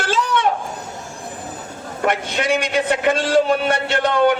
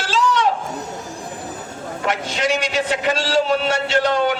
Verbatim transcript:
పద్దెనిమిది సెకండ్లు ముందంజలో